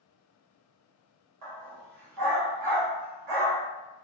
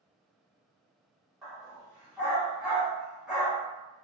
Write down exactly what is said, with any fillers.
(no speech)